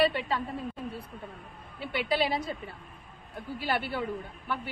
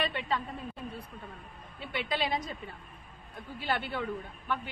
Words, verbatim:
పెట్ట అంతా మేము చూసుకుంటామండి. నేను పెట్టలేనని చెప్పిన గుగ్గిల అభిగౌడ్ కూడా మాకు